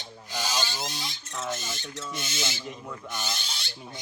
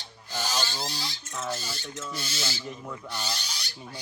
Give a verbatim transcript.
អប់រំហើយជាយាមនិយាយជាមួយនេះ